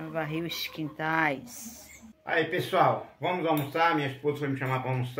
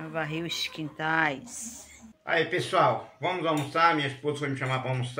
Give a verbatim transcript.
Varrer os quintais. Aí, pessoal, vamos almoçar. Minha esposa foi me chamar para almoçar.